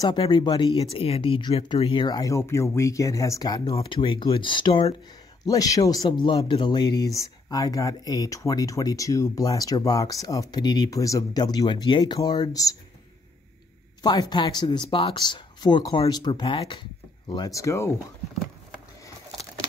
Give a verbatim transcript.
What's up, everybody? It's Andy Drifter here. I hope your weekend has gotten off to a good start. Let's show some love to the ladies. I got a twenty twenty-two blaster box of Panini Prizm W N B A cards. Five packs in this box, four cards per pack. Let's go.